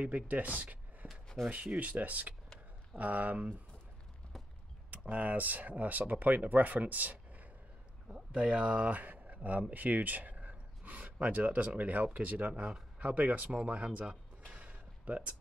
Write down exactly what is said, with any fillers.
big disc. They're a huge disc. Um, as a, sort of a point of reference, they are um, huge. Mind you, that doesn't really help because you don't know how big or small my hands are. But